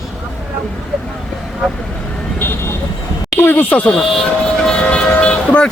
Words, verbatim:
তুমি বুঝতেছো না, তোমার